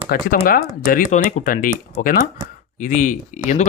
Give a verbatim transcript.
ఖచ్చితంగా జరీతోనే కుట్టండి, ఓకేనా. ఇది ఎందుకు